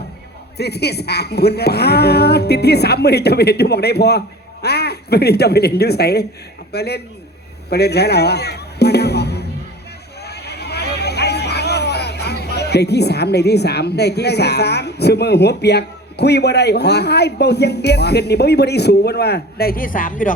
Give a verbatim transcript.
ที่ที่สามหมื่นป้าติดที่สามหมื่นจะไปเห็นอยู่บอกได้พออ่ะไม่ได้จะไปเห็นอยู่ใส่ไปเล่นไปเล่นใช่หรอมาแล้วบอกได้ที่สามได้ที่สามได้ที่สามเสมอหัวเปียกคุยบ่ได้ว้ายเบาเสียงเปียกขึ้นนี่บ่มีบ่ได้สูมันว่าได้ที่สามอยู่ดอก